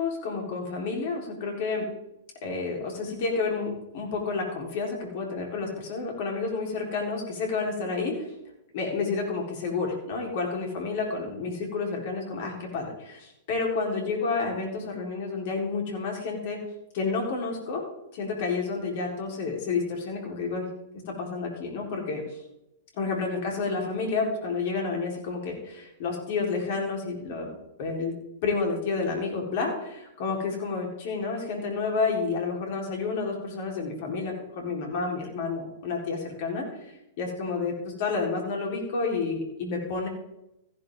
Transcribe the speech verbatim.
como con familia, o sea, creo que, eh, o sea, sí tiene que ver un, un poco la confianza que puedo tener con las personas, ¿no? Con amigos muy cercanos que sé que van a estar ahí, me, me siento como que segura, ¿no? Igual con mi familia, con mis círculos cercanos, como, ah, qué padre. Pero cuando llego a eventos o reuniones donde hay mucho más gente que no conozco, siento que ahí es donde ya todo se, se distorsiona, como que digo, ¿qué está pasando aquí, no? Porque, por ejemplo, en el caso de la familia, pues cuando llegan a venir así como que los tíos lejanos y lo, el primo del tío del amigo, bla, como que es como, sí, ¿no? Es gente nueva y a lo mejor nada más hay una o dos personas de mi familia, a lo mejor mi mamá, mi hermano, una tía cercana, y es como de, pues toda la demás no lo ubico y, y me ponen.